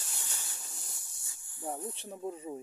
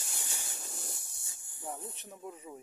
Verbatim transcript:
Да, лучше на буржуй.